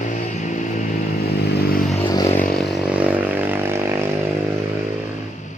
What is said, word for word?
(no speech)